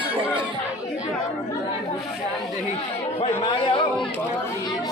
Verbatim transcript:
भाई मारे आओ